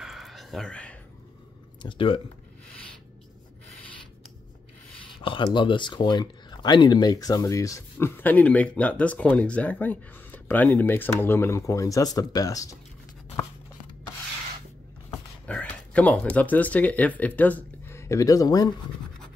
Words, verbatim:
All right, let's do it. Oh, I love this coin. I need to make some of these. I need to make, not this coin exactly, but I need to make some aluminum coins. That's the best. All right, come on. It's up to this ticket. If if does if it doesn't win,